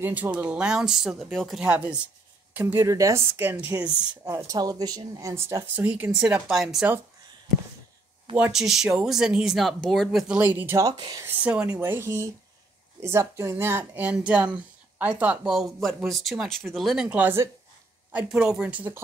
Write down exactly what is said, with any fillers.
into a little lounge so that Bill could have his computer desk and his uh, television and stuff, so he can sit up by himself, watch his shows, and he's not bored with the lady talk. So anyway, he is up doing that. And um, I thought, well, what was too much for the linen closet, I'd put over into the closet.